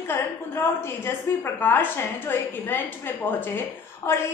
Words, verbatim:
करण कुंद्रा और तेजस्वी प्रकाश हैं जो एक इवेंट में पहुंचे और